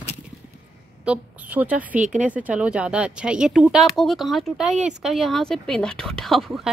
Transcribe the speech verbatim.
तो सोचा फेंकने से चलो ज़्यादा अच्छा है। ये टूटा, आपको कहाँ टूटा है? ये इसका यहाँ से पेंदा टूटा हुआ है।